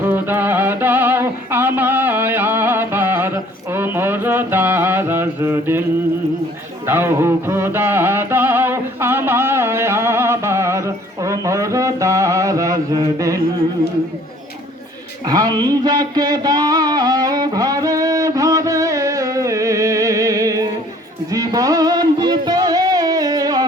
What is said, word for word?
খোদা দাও আমায় আবার ওমর দারাজ দিল দাও খোদা দাও আমায় আবার ওমর দারাজ দিল হামজাকে দাও ঘরে ঘরে জীবন দিতে